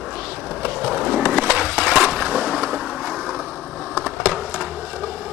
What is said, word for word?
(no speech)